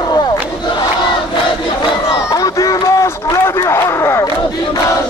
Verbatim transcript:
ودمشق بلادي حرة.